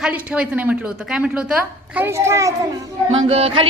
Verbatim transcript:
खालीच ठेवायचं नाही म्हटलं होतं. काय म्हटलं होतं? खालीच ठेवायचं नाही. मग खाली